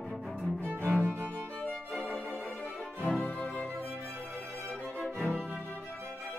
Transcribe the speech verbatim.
(no speech)